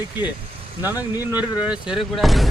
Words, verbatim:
ನನಗೆ ನೀನು ನೋಡಿದ್ರೆ ಸೇರೆ ಕೂಡ